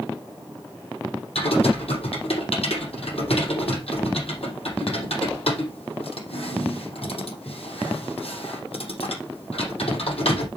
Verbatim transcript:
(no speech)